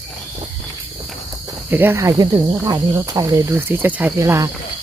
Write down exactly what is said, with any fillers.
เดี๋ยวจะถ่ายจนถึงสถานีรถไฟเลยดูซิจะใช้เวลา